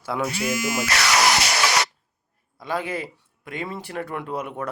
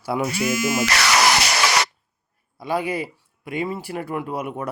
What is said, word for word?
తనం చేయొద్దు. అలాగే ప్రేమించినటువంటి వాళ్ళు కూడా